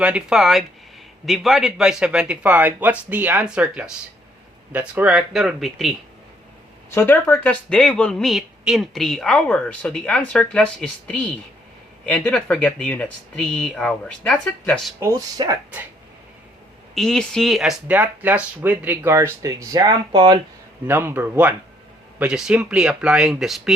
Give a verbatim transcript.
twenty-five divided by seventy-five. What's the answer, class? That's correct. That would be three. So therefore, class, they will meet in three hours. So the answer, class, is three. And do not forget the units, three hours. That's it, class. All set. Easy as that, class, with regards to example number one. By just simply applying the speed